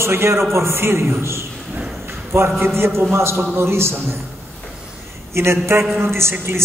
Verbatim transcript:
ο γέρο Πορφύριος, που αρκετοί από εμάς το γνωρίσαμε. Είναι τέκνο της Εκκλησίας.